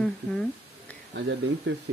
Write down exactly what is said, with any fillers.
Uhum. Mas é bem perfeito.